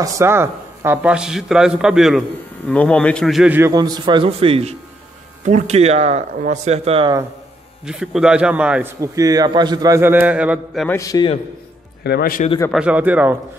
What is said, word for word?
passar a parte de trás do cabelo, normalmente no dia a dia quando se faz um fade. Por que há uma certa dificuldade a mais? Porque a parte de trás ela é, ela é mais cheia, ela é mais cheia do que a parte da lateral.